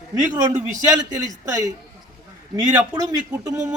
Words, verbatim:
మీకు రెండు విషయాలు తెలుస్తాయి. మీరప్పుడు మీ కుటుంబం